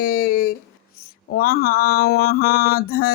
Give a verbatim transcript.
वहाँ वहाँ धर